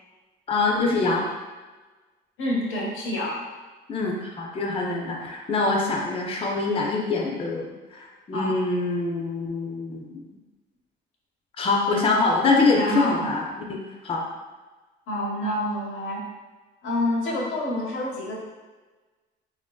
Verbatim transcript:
啊，就是羊。嗯，对，是羊。嗯，好，这个很简单。那我想一个稍微难一点的。好，嗯，好，我想好了，但这个也不是想好了。很难。嗯，好。好，那我来。嗯，这个动物呢，它有几个